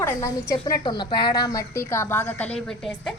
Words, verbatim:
ఇలా మీకు చెప్పినట్టు ఉన్న పేడ మట్టి కా బాగా కలిపి పెట్టేస్తే